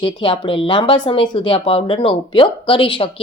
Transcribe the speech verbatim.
જેથી આપણે લાંબા સમય સુધી આ પાવડરનો ઉપયોગ કરી શકીએ।